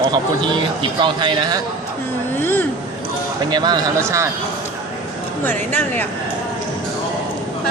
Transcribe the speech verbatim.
ขอบคุณที่หยิบกล้องให้นะฮะเป็นไงบ้างครับรสชาติเหมือนไอ้นั่นเลยอ่ะ